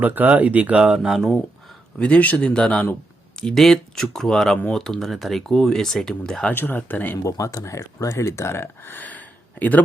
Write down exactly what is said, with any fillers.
ಮೂಲಕ ಇದೀಗ ನಾನು ವಿದೇಶದಿಂದ ನಾನು ಇದೇ ಶುಕ್ರವಾರ ಮೂವತ್ತೊಂದನೇ ತಾರೀಕು ಎಸ್ ಐ ಟಿ ಮುಂದೆ ಹಾಜರಾಗ್ತಾನೆ ಎಂಬ ಮಾತನ್ನು ಕೂಡ ಹೇಳಿದ್ದಾರೆ. ಇದರ